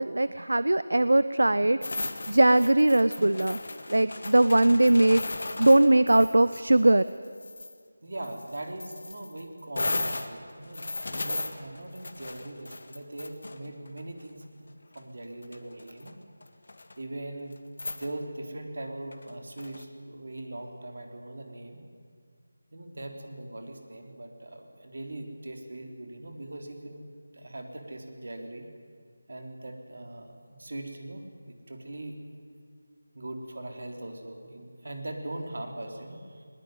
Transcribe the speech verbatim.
Like, have you ever tried jaggery rasgulla? Like the one they make, don't make out of sugar. Yeah, that is you know very common. You know, uh, not only jaggery, but there made many things from jaggery they're making. Even there was different type of uh, sweets. Very long time I don't know the name. You know they have some Bengalis name, but uh, really it tastes very good. You know because you can have the taste of jaggery and that uh, sweets. You know it totally good for our health also, and that don't harm us. You know